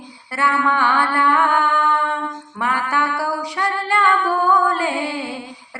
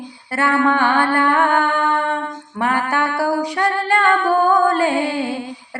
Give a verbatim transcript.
रामाला माता कौशल्या बोले